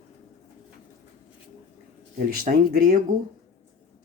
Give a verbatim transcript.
Ele está em grego.